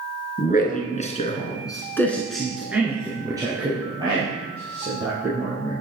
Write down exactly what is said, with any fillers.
"Really, Mister Holmes, this exceeds anything which I could have imagined," said Doctor Mortimer.